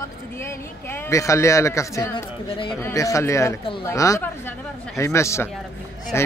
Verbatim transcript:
الوقت ديالي كامل بيخليها لك اختي، بيخليها لك. ها هي ماشيه.